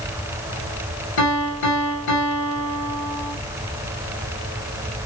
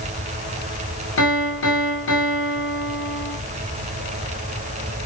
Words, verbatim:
(no speech)